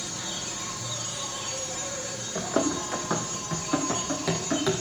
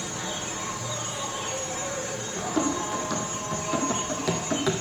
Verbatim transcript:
(no speech)